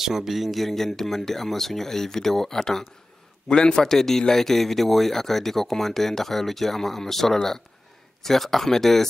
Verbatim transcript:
bi ngir ngeen di mën di am suñu ay vidéo à temps bu leen fàtte di like vidéo yi ak di ko commenter ndax lu ci ama am solo la Cheikh Ahmed